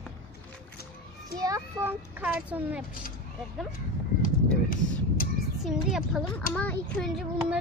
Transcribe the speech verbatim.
Siyah fon kartonuna yapıştırdım. Evet. Şimdi yapalım ama ilk önce bunları